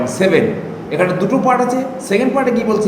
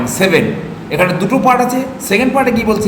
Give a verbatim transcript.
Seven. এখানে দুটো part আছে। সেকেন্ড পার্টে কি বলছে?